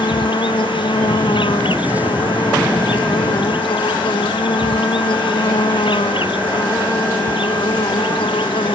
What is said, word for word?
(no speech)